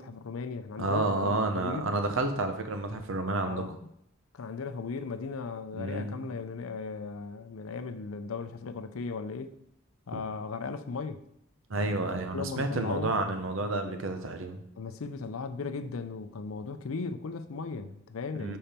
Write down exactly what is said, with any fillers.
المتحف الروماني احنا عندنا اه اه في انا انا ابوير. دخلت على فكره المتحف الروماني عندكم. كان عندنا في ابوير مدينه غريقه امم. كامله يونانية، آه، من ايام الدوله مش عارف الاغريقيه ولا ايه. آه غرقانه في الميه. ايوه ايوه، انا جوه سمعت الموضوع عن بيطلعوها. الموضوع ده قبل كده تقريبا. تماثيل بيطلعوها كبيره جدا، وكان موضوع كبير وكل ده في الميه، انت فاهم.